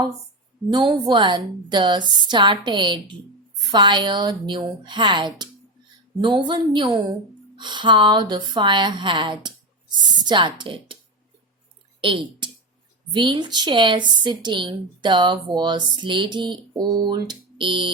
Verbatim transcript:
No one the started fire knew had. No one knew how the fire had started. eight. Wheelchair sitting, there was lady old age.